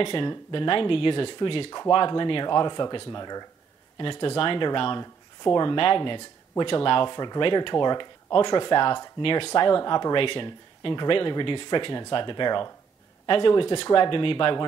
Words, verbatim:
The ninety uses Fuji's quad linear autofocus motor, and it's designed around four magnets which allow for greater torque, ultra-fast, near-silent operation, and greatly reduced friction inside the barrel. As it was described to me by one